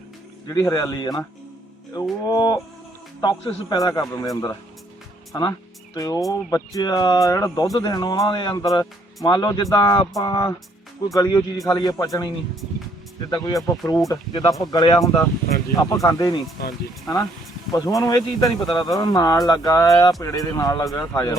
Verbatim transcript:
ਜਿਹੜੀ ਹਰਿਆਲੀ ਹੈ ਨਾ ਉਹ ਟੌਕਸਿਸ ਪੈਦਾ ਕਰ ਦਿੰਦੇ ਅੰਦਰ ਹੈ ਨਾ। ਤੇ ਉਹ ਬੱਚਾ ਜਿਹੜਾ ਦੁੱਧ ਦੇਣ ਉਹਨਾਂ ਦੇ ਅੰਦਰ ਮੰਨ ਲਓ ਜਿੱਦਾਂ ਆਪਾਂ ਕੋਈ ਗਲੀ ਹੋਈ ਚੀਜ਼ ਖਾ ਲਈਏ ਪਚਣੀ ਨਹੀਂ, ਜਿੱਦਾਂ ਕੋਈ ਆਪਾਂ ਫਰੂਟ ਜਿੱਦਾਂ ਆਪਾਂ ਗਲਿਆ ਹੁੰਦਾ ਆਪਾਂ ਖਾਂਦੇ ਨਹੀਂ ਹੈ ਨਾ। ਪਸ਼ੂਆਂ ਨੂੰ ਇਹ ਚੀਜ਼ ਤਾਂ ਨਹੀਂ ਪਤਾ ਲੱਗਦਾ ਨਾਲ ਲੱਗਾ ਆ ਪੇੜੇ ਦੇ ਨਾਲ ਲੱਗਾ ਖਾ ਜਾਂਦਾ।